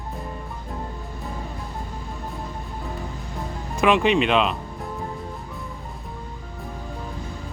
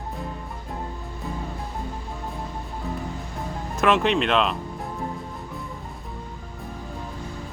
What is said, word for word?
트렁크입니다.